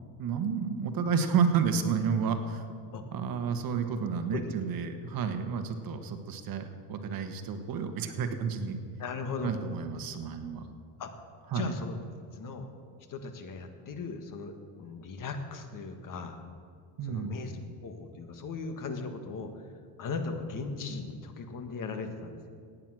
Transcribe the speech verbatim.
なん、お互い様なんで、その辺は。あ、ああ、そういうことなんねっていうんで、はい、まあ、ちょっとそっとして、お互いにしておこうよみたいな感じになるほど。なると思います、その辺は。あ、じゃあ、はい。その施設の人たちがやってる、その、うん、リラックスというか、その瞑うん。想方法というか、そういう感じのことを、あなたは現地人に溶け込んでやられてたんですよ。